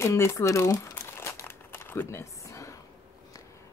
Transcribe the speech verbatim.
in this little goodness.